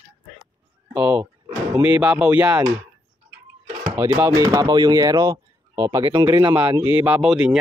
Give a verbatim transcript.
Oh, umiibabaw yan. O, di ba umiibabaw yung yero? O, pag itong green naman, iibabaw din yan.